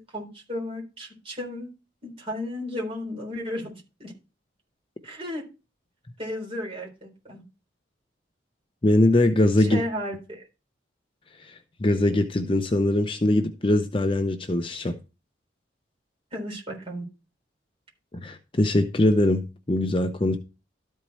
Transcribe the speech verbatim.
Konuşuyorlar Türkçe mi? İtalyanca mı anlamıyorum. Benziyor gerçekten. Beni de gaza, Ş ge- harfi. gaza getirdin sanırım. Şimdi gidip biraz İtalyanca çalışacağım. Çalış bakalım. Teşekkür ederim bu güzel konu